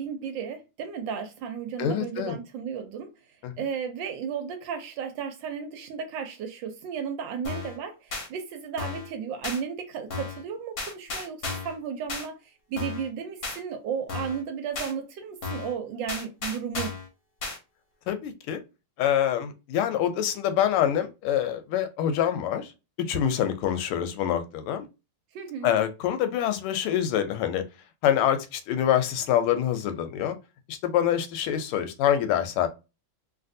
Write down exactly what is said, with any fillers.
biri, değil mi? Dershane hocanı daha Evet, önceden evet. tanıyordun, Hı hı. eee, ve yolda karşılaş dershanenin dışında karşılaşıyorsun. Yanında annen de var ve sizi davet ediyor. Annen de ka katılıyor mu o konuşmaya yoksa sen hocanla bire birde misin? O anı da biraz anlatır mısın, o, yani, durumu? Tabii ki. Emm, yani, odasında ben, annem, eee, ve hocam var. Üçümüz, hani, konuşuyoruz bu noktada. Hı hı. Eee, konu da biraz, böyle, şey üzerine, hani, hani, artık, işte, üniversite sınavlarına hazırlanıyor. İşte, bana, işte, şeyi soruyor, işte, "Hangi dersen"